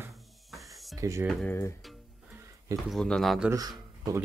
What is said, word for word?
keďže je tu voda nádrž.